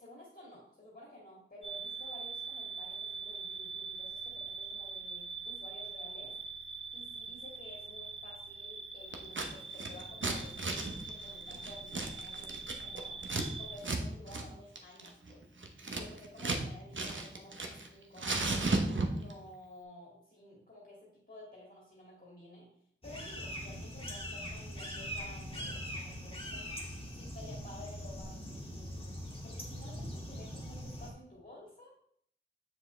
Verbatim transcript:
Según esto no, se supone que no, pero he visto varios comentarios así como en YouTube y de esos que te metes como de usuarios reales y sí dice que es muy fácil el que te va a contar si no me conviene, pero si estaría padre probar, porque si no es que te dejas un espacio en tu bolsa